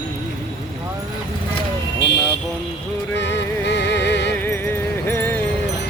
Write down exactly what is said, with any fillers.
বন্ধুরে